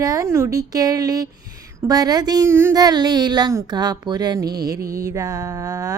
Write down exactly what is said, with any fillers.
ನುಡಿ ಕೇಳಿ ಬರದಿಂದಲೇ ಲಂಕಾಪುರ ನೇರಿದ.